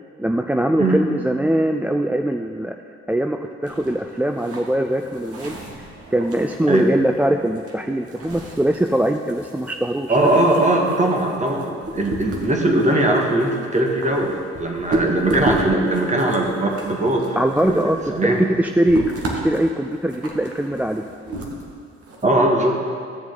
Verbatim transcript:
لما كان عملوا فيلم زمان قوي ايام ال... ايام ما كنت باخد الافلام على الموبايل راك من المول، كان اسمه رجال لا تعرف المستحيل. كان هم الثلاثي طالعين كان لسه ما اشتهروش. اه اه اه طبعا طبعا الناس اللي قدامي يعرفوا اللي انت بتتكلم فيه ده. لما لما كان على لما كان على الهارد على الهارد اه كنت تيجي تشتري تشتري اي كمبيوتر جديد تلاقي الفيلم ده عليه. اه بالظبط.